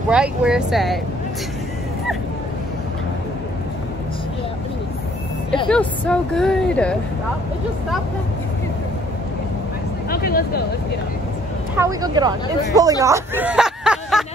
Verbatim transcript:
right where it's at. It feels so good. Okay, let's go. Let's get on. How are we gonna get on? It's pulling off.